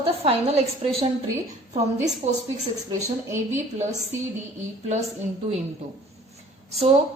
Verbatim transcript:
The final expression tree from this postfix expression A B plus C D E plus into into. So